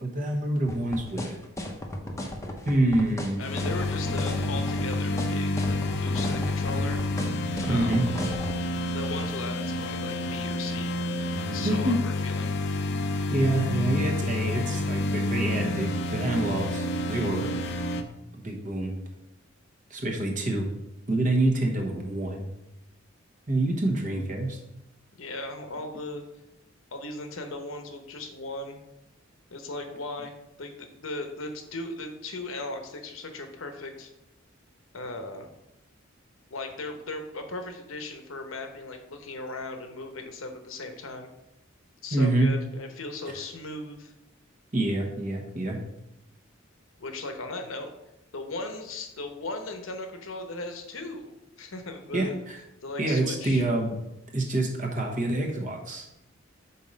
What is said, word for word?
But then I remember the ones with. Hmm. I mean, there were just the altogether big loose neck controller. Mm-hmm. The ones without like B or C. It's so mm-hmm. awkward feeling. Yeah, yeah, it's A. It's like they, they add the, the analogs. They were a big boom. Especially two. Look at that Nintendo with one. And you two Dreamcast. Yeah, all the all these Nintendo ones with just one. It's like, why? Like the the the two the two analog sticks are such a perfect, uh, like they're they're a perfect addition for mapping, like looking around and moving and stuff at the same time. It's so mm-hmm. good, and it feels so smooth. Yeah, yeah, yeah. Which, like, on that note, the ones the one Nintendo controller that has two. yeah, the, like, yeah, Switch. it's the um, it's just a copy of the Xbox.